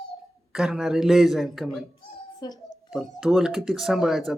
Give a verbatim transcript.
करणारे लय जाईन कमेंट, पण तोल किती सांभाळायचा